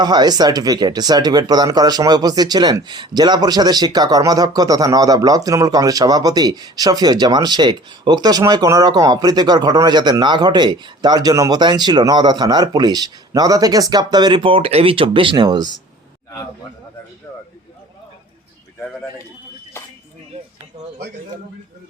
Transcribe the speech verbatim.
হয় certificate certificate প্রদান করার সময় উপস্থিত ছিলেন জেলা পরিষদের শিক্ষা কর্মাধ্যক্ষ তথা নওদা ব্লক তৃণমূল কংগ্রেস সভাপতি শফিউজ্জামান শেখ। উক্ত সময় কোনো রকম অপ্রীতিকর ঘটনা যাতে না ঘটে তার জন্য মোতায়েন ছিল নওদা থানার পুলিশ। নওদা থেকে স্কাপ্তাবের রিপোর্ট, এবি চব্বিশ নিউজ।